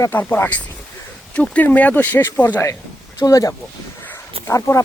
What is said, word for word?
তারপর আসছি, চুক্তির মেয়াদও শেষ পর্যায়ে, চলে যাব। তারপর